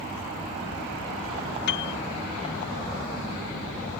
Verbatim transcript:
(no speech)